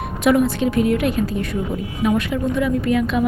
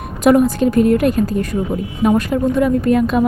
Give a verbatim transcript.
চলো আজকের ভিডিওটা এখান থেকে শুরু করি। নমস্কার বন্ধুরা, আমি প্রিয়াঙ্কা।